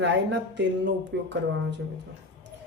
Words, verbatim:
રાઈના તેલનો ઉપયોગ કરવાનો છે મિત્રો।